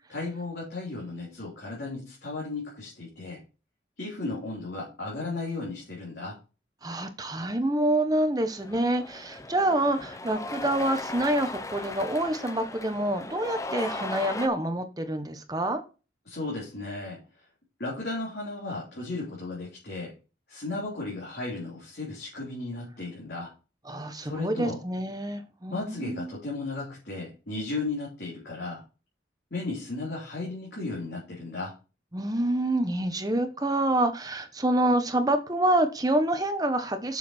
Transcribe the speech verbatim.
体毛が太陽の熱を体に伝わりにくくしていて、皮膚の温度が上がらないようにしてるんだ。ああ、体毛なんですね。じゃあ、ラクダは砂や埃が多い砂漠でもどうやって鼻や目を守ってるんですか？そうですね。ラクダの鼻は閉じることができて、砂ぼこりが入るのを防ぐ仕組みになっているんだ。ああ、すそれごいですと、ね。うまつげん。がとても長くて二重になっているから、目に砂が入りにくいようになってるんだ。うーん、二重か。その砂漠は気温の変化が激し